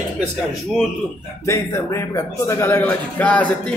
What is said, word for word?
pescar junto, tem também para toda a galera lá de casa, tem